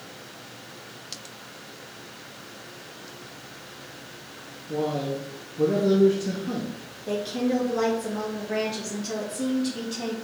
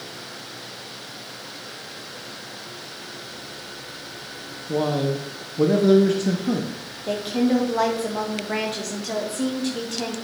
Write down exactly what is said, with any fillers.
While whatever they wished to hunt. They kindled lights among the branches until it seemed to be ten